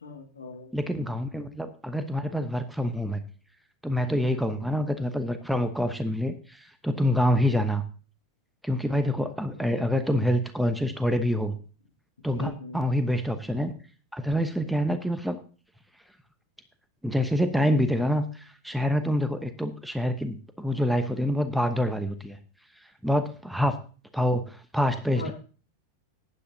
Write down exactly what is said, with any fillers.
लेकिन गांव में मतलब अगर तुम्हारे पास वर्क फ्रॉम होम है तो मैं तो यही कहूंगा ना, अगर तुम्हारे पास वर्क फ्रॉम होम का ऑप्शन मिले तो तुम गांव ही जाना। क्योंकि भाई देखो, अ- अगर तुम हेल्थ कॉन्शियस थोड़े भी हो तो गांव ही बेस्ट ऑप्शन है। अदरवाइज फिर क्या है ना कि मतलब जैसे जैसे टाइम बीतेगा ना, शहर में तुम देखो, एक तो शहर की वो जो लाइफ होती है ना बहुत भाग दौड़ वाली होती है, बहुत हाफ फास्ट पेस्ड।